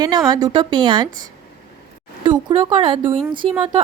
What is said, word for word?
নেওয়া দুটো পেঁয়াজ, টুকরো করা দুই ইঞ্চি মতো